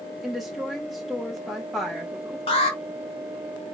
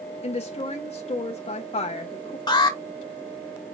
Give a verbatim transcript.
In destroying the stores by fire, the